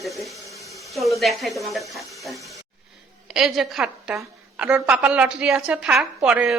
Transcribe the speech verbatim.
দেবে। চলো দেখাই তোমাদের খাটটা। এই যে খাটটা, আর ওর পাপার লটারি আছে, থাক পরে